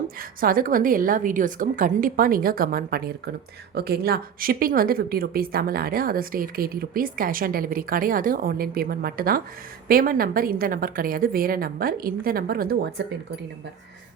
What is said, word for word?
So அதுக்கு வந்து எல்லா வீடியோஸ்க்கும் கண்டிப்பாக நீங்கள் கமெண்ட் பண்ணியிருக்கணும். ஓகேங்களா? ஷிப்பிங் வந்து fifty rupees Tamil Nadu, other ஸ்டேட்க்கு eighty rupees. Cash on delivery கிடையாது, ஆன்லைன் பேமெண்ட் மட்டும் தான். பேமெண்ட் நம்பர் இந்த நம்பர் கிடையாது, வேறு நம்பர். இந்த நம்பர் வந்து வாட்ஸ்அப் என்கொயரி நம்பர்.